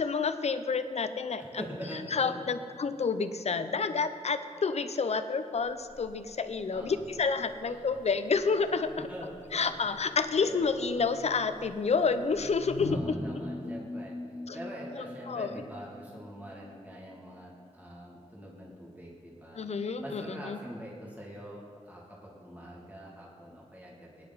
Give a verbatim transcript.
Sa mga favorite natin na ang ha nag ang tubig sa dagat at tubig sa waterfalls, tubig sa ilog, hindi sa lahat ng tubig. Ah, at least malinaw sa atin 'yun. Oo naman siyempre. Pero eto siyempre 'di Oo. ba gusto mo maligayang mga, um, tunog ng tubig 'di ba? Mhm, Mas mm. relaxing ba ito sa'yo, ah, kapag umaga, hapon o kaya gabi?